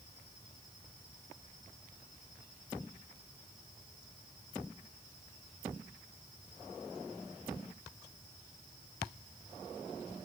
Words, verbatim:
(no speech)